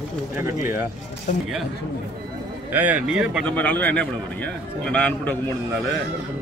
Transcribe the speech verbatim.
கட்டலையா நீயே பண்ற மாதிரி ஆளுங்க என்ன பண்ண போறீங்க? இல்லை நான் அனுப்பிட்டு மூணு நாள்